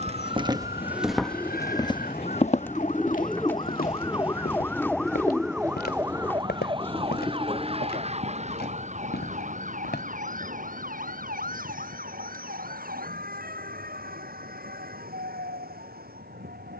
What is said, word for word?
(no speech)